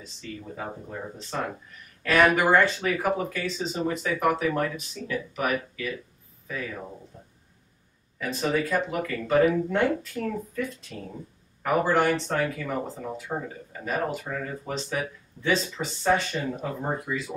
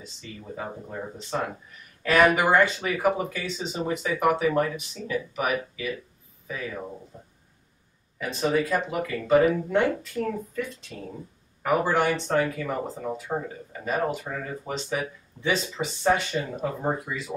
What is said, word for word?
to see without the glare of the sun. And there were actually a couple of cases in which they thought they might have seen it, but it failed. And so they kept looking. But in nineteen fifteen, Albert Einstein came out with an alternative, and that alternative was that this precession of Mercury's